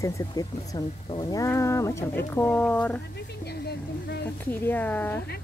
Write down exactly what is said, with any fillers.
sensitif contohnya macam ekor, kaki dia.